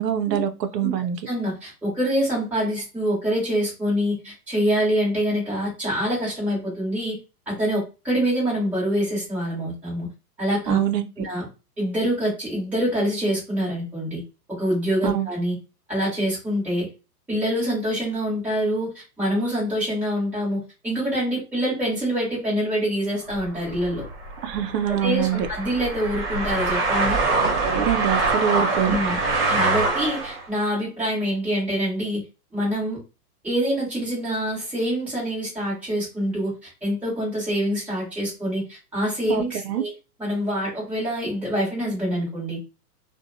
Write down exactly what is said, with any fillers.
ఉండాలి ఒక కుటుంబానికి. ఖచ్చితంగా. ఒకరే సంపాదిస్తూ, ఒకరే చేసుకొని చెయ్యాలి అంటే గనక చాలా కష్టమైపోతుంది. అతని ఒక్కడి మీదే మనం బరువేసేసిన వాళ్ళమవుతాము. అలా అవునండి. కాకుండా ఇద్దరు ఖచ్చి ఇద్దరు కలిసి చేసుకున్నారనుకోండి, ఒక ఉద్యోగం అవును. కానీ అలా చేసుకుంటే పిల్లలు సంతోషంగా ఉంటారు. మనము సంతోషంగా ఉంటాము. ఇంకొకటండి పిల్లలు పెన్సిల్ పెట్టి, పెన్నులు పెట్టి గీసేస్తా ఉంటారు ఇళ్లల్లో. అదే సొం అవునండి. అద్దిల్లయితే ఊరుకుంటారా చెప్పండి? లేదండి. అస్సలు ఊరుకోరు. హ్మ్. కాబట్టి నా అభిప్రాయం ఏంటి అంటేనండి, మనం ఏదైనా చిన్న చిన్న సేవింగ్స్ అనేవి స్టార్ట్ చేసుకుంటూ, ఎంతో కొంత సేవింగ్స్ స్టార్ట్ చేసుకొని, ఆ ఓకే. సేవింగ్స్‌ని మనం వా ఒకవేళ ఇద్ద వైఫ్ అండ్ హస్బెండ్ అనుకోండి.